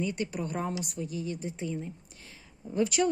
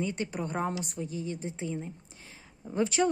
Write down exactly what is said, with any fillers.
змінити програму своєї дитини. Вивчали